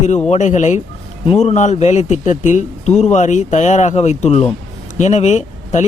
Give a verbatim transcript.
திரு ஓடைகளை நூறு நாள் வேலை திட்டத்தில் தூர்வாரி தயாராக வைத்துள்ளோம். எனவே